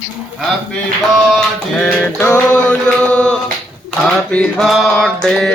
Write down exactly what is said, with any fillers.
Happy birthday to you. Happy birthday.